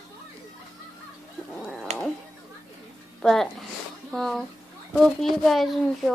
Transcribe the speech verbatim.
Well, but, well, hope you guys enjoy.